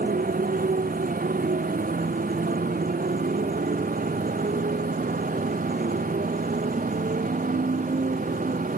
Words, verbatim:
(no speech)